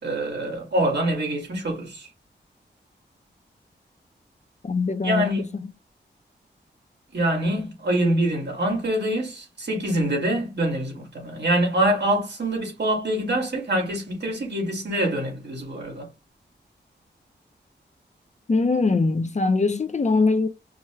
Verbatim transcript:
Ee, oradan eve geçmiş oluruz. Bence gayet Yani güzel. yani ayın birinde Ankara'dayız. sekizinde de döneriz muhtemelen. Yani eğer altısında biz Polatlı'ya gidersek, herkes bitirirsek yedisinde de dönebiliriz bu arada. Hmm, sen diyorsun ki normal